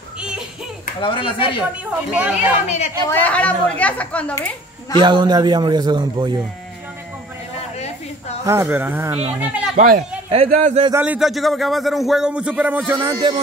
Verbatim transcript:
Y, a la hora de la serie. Con hijo, y me dijo, mire, te voy a dejar hamburguesa cuando vi. No. ¿Y a dónde había hamburguesa con pollo? Yo me compré la refri. Ah, pero ajá, no. Vaya, entonces, ¿están listos, chicos? Porque va a ser un juego muy súper emocionante.